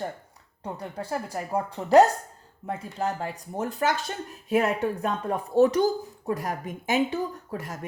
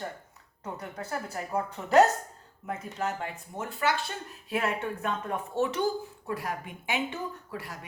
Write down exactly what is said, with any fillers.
total pressure, which I got through this, multiply by its mole fraction. Here I took example of O two, could have been N two, could have been